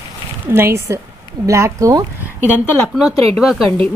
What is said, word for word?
Nice black. ఇదంతా Lucknow thread work అండి.